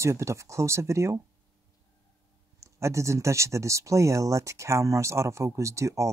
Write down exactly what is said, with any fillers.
do a bit of closer video. I didn't touch the display, I let camera's autofocus do all